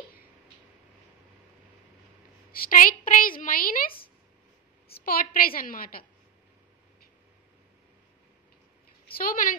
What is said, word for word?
Strike price minus spot price అన్నమాట. So మనం